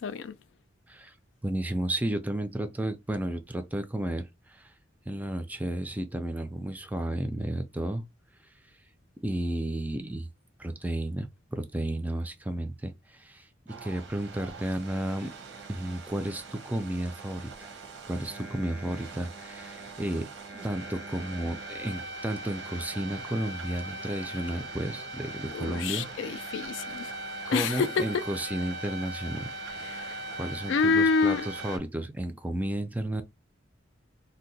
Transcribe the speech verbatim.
Todo bien. Buenísimo, sí, yo también trato de, bueno, yo trato de comer en la noche, sí, también algo muy suave en medio de todo y, y proteína, proteína básicamente. Y quería preguntarte, Ana, mm, ¿cuál es tu comida favorita? ¿Cuál es tu comida favorita? Eh, tanto como en, tanto en cocina colombiana tradicional, pues, de, de Colombia, Ush, qué difícil. como en cocina internacional. ¿Cuáles son tus dos Mm, platos favoritos en comida internacional?